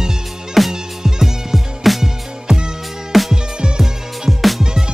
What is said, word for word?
(no speech)